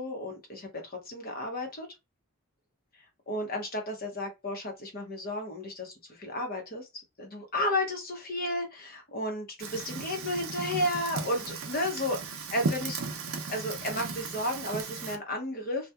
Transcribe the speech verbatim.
und ich habe ja trotzdem gearbeitet. Und anstatt dass er sagt: „Boah, Schatz, ich mache mir Sorgen um dich, dass du zu viel arbeitest. Du arbeitest so viel und du bist dem Geld nur hinterher“ und, ne, so, als wenn ich also, er macht sich Sorgen, aber es ist mehr 'n Angriff,